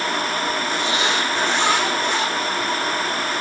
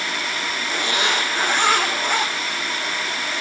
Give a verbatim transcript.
(no speech)